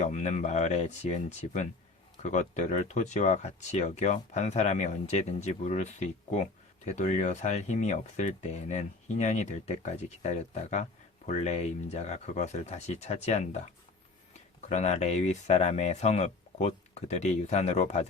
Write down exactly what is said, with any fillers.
없는 마을에 지은 집은 그것들을 토지와 같이 여겨 판 사람이 언제든지 물을 수 있고 되돌려 살 힘이 없을 때에는 희년이 될 때까지 기다렸다가 본래의 임자가 그것을 다시 차지한다. 그러나 레위 사람의 성읍 곧 그들이 유산으로 받은